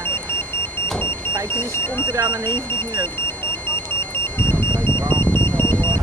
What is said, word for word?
vijftien is, komt eraan en één vliegt nu ook.